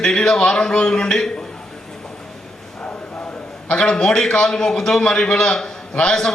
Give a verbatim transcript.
ఢిల్లీలో వారం రోజుల నుండి అక్కడ మోడీ కాలు మొక్కుతూ మరి ఇవాళ రాజ్యసభ